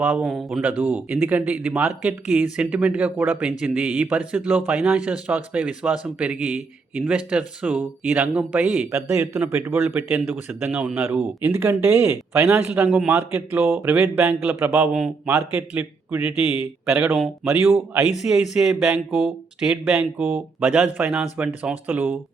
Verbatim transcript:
ప్రభావం ఉండదు, ఎందుకంటే ఇది మార్కెట్కి సెంటిమెంట్గా కూడా పెంచింది. ఈ పరిస్థితిలో ఫైనాన్షియల్ స్టాక్స్ పై విశ్వాసం పెరిగి ఇన్వెస్టర్స్ ఈ రంగంపై పెద్ద ఎత్తున పెట్టుబడులు పెట్టేందుకు సిద్ధంగా ఉన్నారు. ఎందుకంటే ఫైనాన్షియల్ రంగం మార్కెట్లో ప్రైవేట్ బ్యాంకుల ప్రభావం, మార్కెట్ లిక్విడిటీ పెరగడం మరియు ICICI bank, state bank, Bajaj finance వంటి సంస్థలు